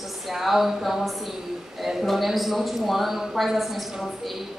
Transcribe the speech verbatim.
social, então, assim, é, pelo menos no último ano, quais ações foram feitas,